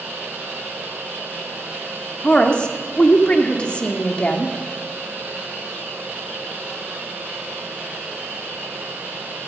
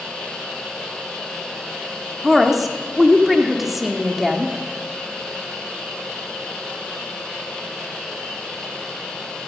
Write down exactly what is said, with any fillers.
Horace, will you bring her to see me again?